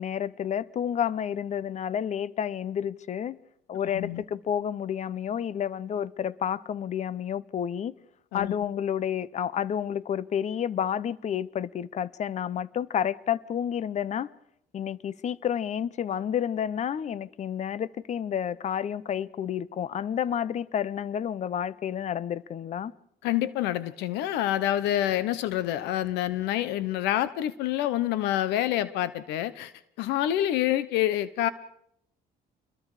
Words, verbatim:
நேரத்துல தூங்காம இருந்ததுனால லேட்டா எந்திரிச்சு, ஒரு ஆமா. இடத்துக்கு போக முடியாமயோ, இல்ல வந்து ஒருத்தர பார்க்க முடியாமயோ போயி, அது ஆ. உங்களுடைய அ அது உங்களுக்கு ஒரு பெரிய பாதிப்பு ஏற்படுத்தியிருக்கா? ச்சே! நான் மட்டும் கரெக்ட்டா தூங்கியிருந்தேன்னா, இன்னைக்கு சீக்கிரம் ஏந்திச்சு வந்திருந்தேன்னா, எனக்கு இந்நேரத்துக்கு இந்த காரியம் கை கூடியிருக்கும். அந்த மாதிரி தருணங்கள் உங்க வாழ்க்கையில நடந்திருக்குங்களா? கண்டிப்பா நடந்துச்சுங்க. அதாவது என்ன சொல்றது? அந்த நை ராத்திரி ஃபுல்லா வந்து நம்ம வேலைய பார்த்துட்டு, காலையில எழு எ கா